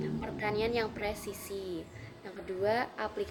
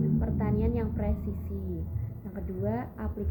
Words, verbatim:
pertanian yang presisi. Yang kedua, aplikasi